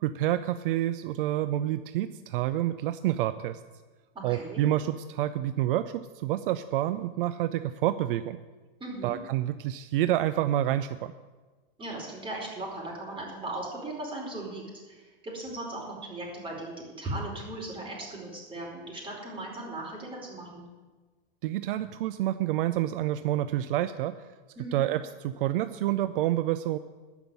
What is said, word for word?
Repair-Cafés oder Mobilitätstage mit Lastenradtests. Auch Okay. Klimaschutztage bieten Workshops zu Wassersparen und nachhaltiger Fortbewegung. Da Mhm. kann wirklich jeder einfach mal reinschnuppern. Ja, das klingt ja echt locker. Da kann man einfach mal ausprobieren, was einem so liegt. Gibt es denn sonst auch noch Projekte, bei denen digitale Tools oder Apps genutzt werden, um die Stadt gemeinsam nachhaltiger zu machen? Digitale Tools machen gemeinsames Engagement natürlich leichter. Es gibt da Mhm. Apps zur Koordination der Baumbewässerung